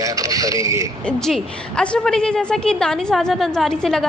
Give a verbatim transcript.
करेंगे जी। अशरफ अली जी, जैसा कि दानिश आजाद अंसारी से लगा